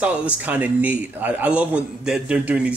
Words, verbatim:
thought it was kind of neat. I, I love when they're, they're doing these